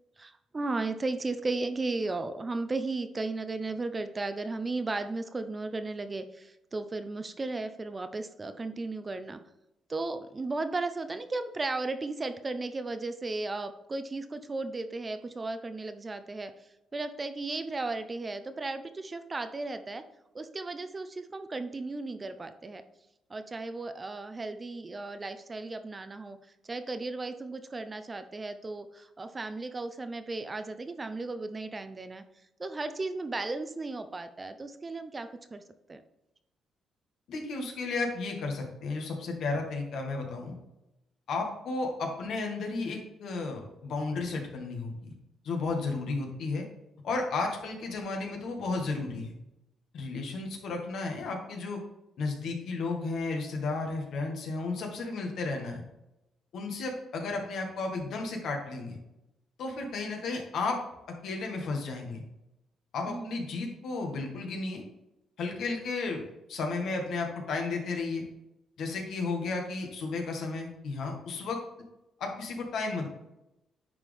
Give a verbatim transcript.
हाँ, ये सही चीज़ कही है कि अ, हम पे ही कहीं न कहीं निर्भर करता है, अगर हम ही बाद में उसको इग्नोर करने लगे, तो फिर मुश्किल है फिर वापस अ, कंटिन्यू करना। तो बहुत बार ऐसा होता है ना कि हम प्रायोरिटी सेट करने की वजह से अ, कोई चीज़ को छोड़ देते हैं, कुछ और करने लग जाते हैं, फिर लगता है कि यही प्रायोरिटी है, तो प्रायोरिटी जो शिफ्ट आते रहता है, उसके वजह से उस चीज़ को हम कंटिन्यू नहीं कर पाते हैं। और चाहे वो अ, हेल्दी अ, लाइफ़स्टाइल ही अपनाना हो, चाहे करियर वाइज़ हम कुछ करना चाहते हैं, तो अ, फैमिली का उस समय पे आ जाता है कि फैमिली को भी उतना ही टाइम देना है। तो हर चीज़ में बैलेंस नहीं हो पाता है, तो उसके लिए हम क्या कुछ कर सकते हैं? देखिए, उसके लिए आप ये कर सकते हैं, जो सबसे प्यारा तरीका मैं बताऊँ, आपको अपने अंदर ही एक बाउंड्री सेट करनी होगी, जो बहुत ज़रूरी होती है और आजकल के ज़माने में तो वो बहुत ज़रूरी है। रिलेशंस को रखना है, आपके जो नज़दीकी लोग हैं, रिश्तेदार हैं, फ्रेंड्स हैं, उन सबसे भी मिलते रहना है। उनसे अप- अगर अपने आप को आप एकदम से काट लेंगे, तो फिर कहीं न कहीं आप अकेले में फँस जाएँगे। आप हुँ, अपनी जीत को बिल्कुल गिनिए, हल्के-हल्के समय में अपने आप को टाइम देते रहिए। जैसे कि हो गया कि सुबह का समय कि हाँ, उस वक़्त आप किसी को टाइम मत